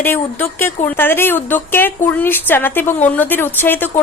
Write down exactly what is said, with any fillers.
এই উদ্যোগকে তাদের এই উদ্যোগকে কুর্নিশ জানাতে এবং অন্যদের উৎসাহিত